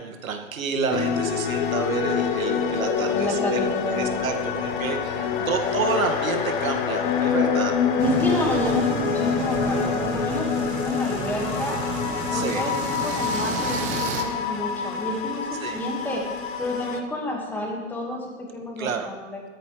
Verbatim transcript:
tranquila, la gente se sienta a ver el, el- el atardecer. Exacto, porque to- todo el ambiente cambia, de verdad. Es que en la mañana se siente como raro. Cuando uno se siente en la alberca, sí, porque hay tipos de mar que se queman mucho. Y es que no se sí, siente, pero también con la sal y todo, sí te quemas claro. bastante.